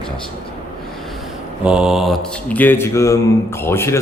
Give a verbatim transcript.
괜찮습니다. 어, 이게 지금 거실에서